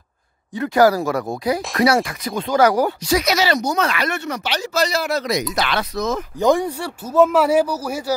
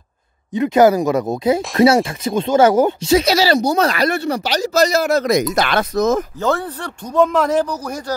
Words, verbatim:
이렇게 하는 거라고. 오케이? 그냥 닥치고 쏘라고? 이 새끼들은 뭐만 알려주면 빨리빨리 하라 그래. 일단 알았어. 연습 두 번만 해보고 해줘.